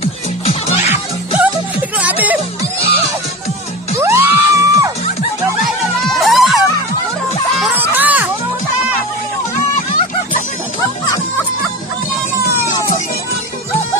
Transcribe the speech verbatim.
Grabe!